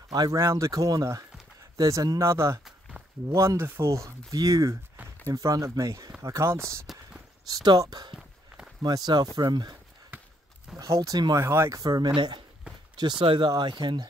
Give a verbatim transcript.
I round the corner, there's another wonderful view in front of me. I can't stop myself from halting my hike for a minute just so that I can